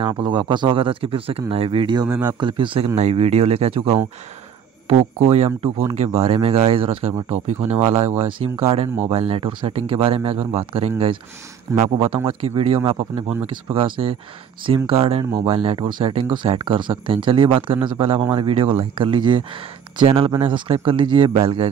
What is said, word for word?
आप लोग आपका स्वागत है आज के फिर से एक नए वीडियो में। मैं आपके लिए फिर से एक नई वीडियो लेकर आ चुका हूँ पोको एम टू फ़ोन के बारे में गाइस। और आज का हमारा टॉपिक होने वाला है वो है SIM card and mobile network setting के बारे में आज हम बात करेंगे गाइस। मैं आपको बताऊंगा आज की वीडियो में आप अपने फ़ोन में किस प्रकार से SIM card and mobile network setting को सेट कर सकते हैं। चलिए बात करने से पहले आप हमारे वीडियो को लाइक कर लीजिए, चैनल पर नए सब्सक्राइब कर लीजिए, बेल